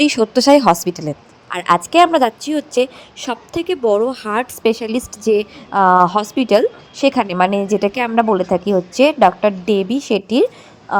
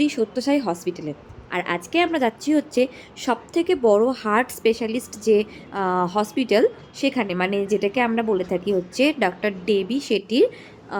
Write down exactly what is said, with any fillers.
এই সত্যসাই হসপিটালে। আর আজকে আমরা যাচ্ছি হচ্ছে সবথেকে বড় হার্ট স্পেশালিস্ট যে হসপিটাল সেখানে, মানে যেটাকে আমরা বলে থাকি হচ্ছে ডক্টর দেবী শেঠির